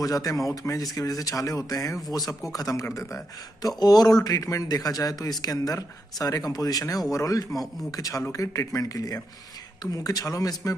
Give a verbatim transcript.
हो जाते हैं माउथ में, जिसकी वजह से छाले होते हैं, वो सबको खत्म कर देता है। तो ओवरऑल ट्रीटमेंट देखा जाए तो इसके अंदर सारे कंपोजिशन है ओवरऑल मुंह के छालों के ट्रीटमेंट के लिए। तो मुंह के छालों में इसमें